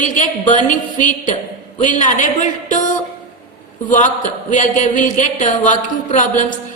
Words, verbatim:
will get burning feet, we will unable to walk, we are, will get uh, walking problems.